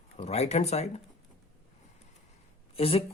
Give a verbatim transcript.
right hand side is equal